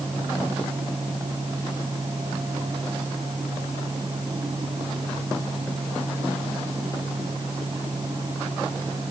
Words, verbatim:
(no speech)